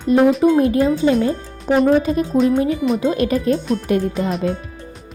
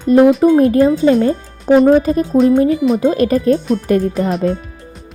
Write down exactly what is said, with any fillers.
Low to medium ফ্লেমে পনেরো থেকে কুড়ি মিনিট মতো এটাকে ফুটতে দিতে হবে।